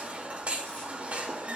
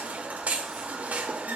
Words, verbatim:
(no speech)